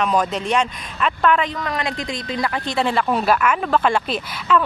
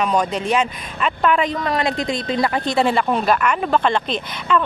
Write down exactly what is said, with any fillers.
model yan. At para yung mga nagtitripping, nakikita nila kung gaano ba kalaki ang